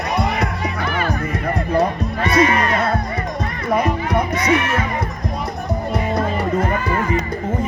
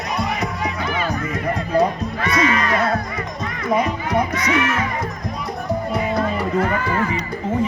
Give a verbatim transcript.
อ้าวนี่ครับล็อกสี่นะครับล็อกล็อกสี่โอ้ดูครับปูหินปูหิน